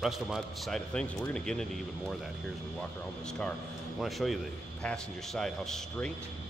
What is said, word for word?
Restomod side of things, and we're going to get into even more of that here as we walk around this car. I want to show you the passenger side, how straight